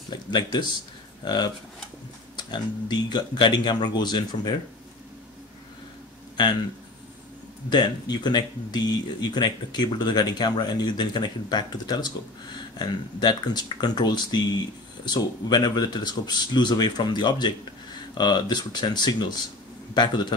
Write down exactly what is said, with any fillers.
like like this, uh, and the gu guiding camera goes in from here, and then you connect the you connect a cable to the guiding camera, and you then connect it back to the telescope, and that con controls the. So whenever the telescope slews away from the object, uh, this would send signals back to the telescope.